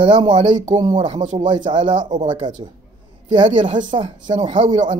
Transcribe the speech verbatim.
السلام عليكم ورحمة الله تعالى وبركاته. في هذه الحصة سنحاول أن